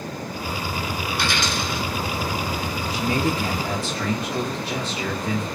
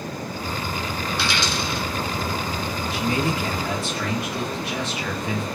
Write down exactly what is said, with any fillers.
She made again that strange little gesture of